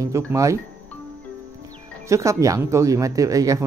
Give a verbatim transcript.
kiến trúc mới, sức hấp dẫn của Remark ti vi iPhone